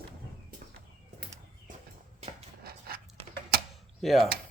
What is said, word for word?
Yeah.